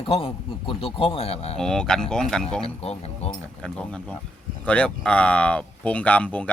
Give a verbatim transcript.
กล้องคนตัวกล้องนะครับโอ้กันกล้องกันกล้องกันกล้องกันกล้องกันกล้องกันกล้องก็เรียกอ่าโพงกรรมโพง